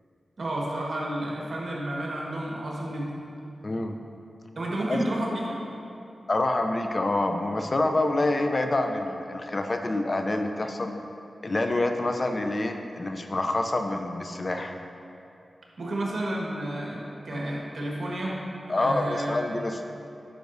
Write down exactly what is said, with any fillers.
اه الصراحة الفن المعماري عندهم عظيم جدا. مم. طب انت ممكن تروح امريكا؟ اروح امريكا اه، بس اروح بقى ولايه ايه بعيده عن ال- الخلافات الاهليه اللي بتحصل، اللي هي الولايات مثلا اللي ايه اللي مش مرخصه بال- بالسلاح. ممكن مثلا آه، ك- كاليفورنيا. اه، لوس آه، انجلوس.